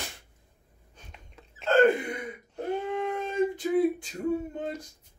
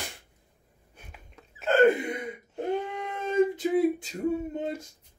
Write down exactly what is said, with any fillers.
I drink too much